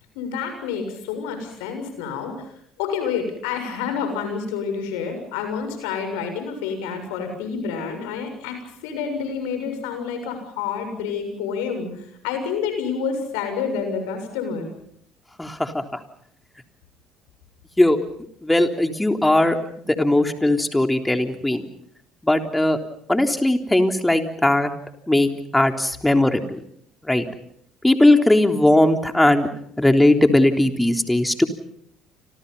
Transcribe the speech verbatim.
That makes so much sense now. Okay, wait, I have a funny story to share. I once tried writing a fake ad for a tea brand. I accidentally made it sound like a heartbreak poem. I think the tea was sadder than the customer. Yo, well, you are the emotional storytelling queen. But uh, honestly, things like that make arts memorable, right? People crave warmth and relatability these days too.